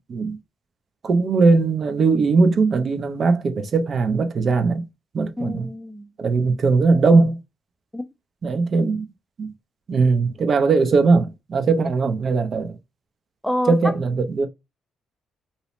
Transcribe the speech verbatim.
Ừ. Cũng nên lưu ý một chút là đi Lăng Bác thì phải xếp hàng mất thời gian đấy, mất Ừ. khoảng, tại vì bình thường rất là đông đấy. Thế ừ. Thế bà có thể được sớm không, bà xếp hàng không hay là phải Ờ, chấp chắc nhận là vẫn được?